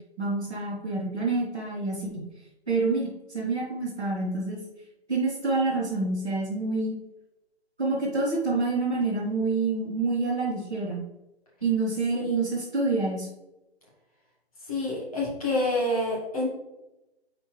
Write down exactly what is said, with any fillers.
vamos a cuidar el planeta y así. Pero mira, o sea, mira cómo está ahora. Entonces, tienes toda la razón. O sea, es muy, como que todo se toma de una manera muy, muy a la ligera y no se, no Sí, se estudia eso. sí, es que en